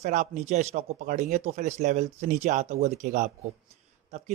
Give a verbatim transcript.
फिर आप नीचे स्टॉक को पकड़ेंगे तो फिर इस लेवल से नीचे आता हुआ दिखेगा आपको। तब की